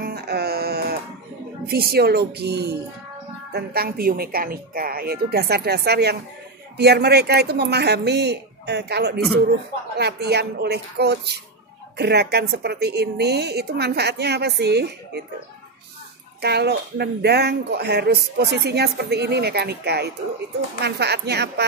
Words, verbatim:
uh, fisiologi, tentang biomekanika, yaitu dasar-dasar yang biar mereka itu memahami uh, kalau disuruh latihan oleh coach gerakan seperti ini itu manfaatnya apa sih gitu. Kalau nendang kok harus posisinya seperti ini mekanika, itu itu manfaatnya apa?